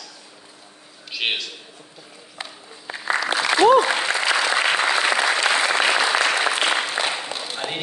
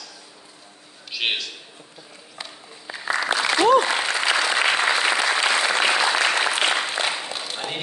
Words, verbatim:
Cheers. Woo!